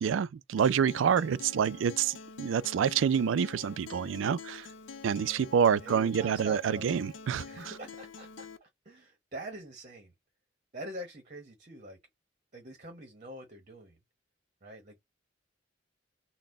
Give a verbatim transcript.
Yeah, luxury car. It's like it's that's life-changing money for some people, you know? And these people are Yo, throwing it at a at a game. that is insane. That is actually crazy too. Like, like these companies know what they're doing, right? Like